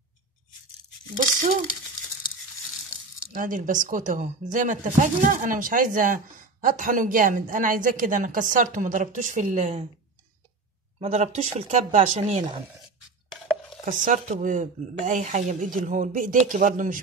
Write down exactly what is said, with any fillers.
بصوا ادي البسكوت اهو زي ما اتفقنا. انا مش عايزه اطحنه جامد، انا عايزاه كده. انا كسرته ما ضربتوش في ما ضربتوش في الكبه عشان ينعم، كسرته باي حاجه بايدي الهول بايديكي برضو مش